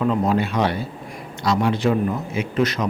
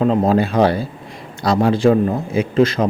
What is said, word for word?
কখনো মনে হয় আমার জন্য একটু সময়